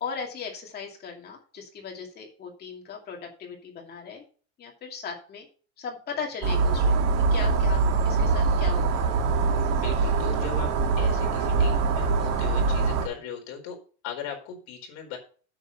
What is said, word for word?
और ऐसी एक्सरसाइज करना जिसकी वजह से वो टीम का प्रोडक्टिविटी बना रहे, या फिर साथ में सब पता चले एक दूसरे को कि क्या क्या किसके साथ क्या हो रहा है। बिल्कुल, तो जब आप ऐसे किसी टीम में होते हो, चीज़ें कर रहे होते हो, तो अगर आपको बीच में ब